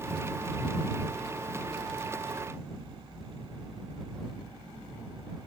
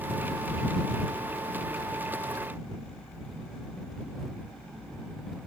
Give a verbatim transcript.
(no speech)